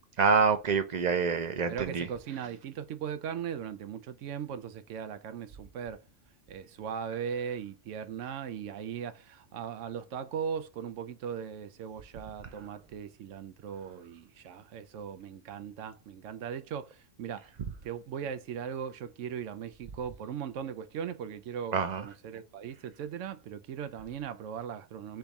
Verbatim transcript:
Ah, ok, ok, ya, ya, ya, ya Creo que se entendí. cocina a distintos tipos de carne durante mucho tiempo, entonces queda la carne súper eh, suave y tierna. Y ahí a, a- a los tacos con un poquito de cebolla, tomate, cilantro y ya. Eso me encanta, me encanta. De hecho, mira, te voy a decir algo, yo quiero ir a México por un montón de cuestiones, porque quiero Ajá. conocer el país, etcétera, pero quiero también a probar la gastronomía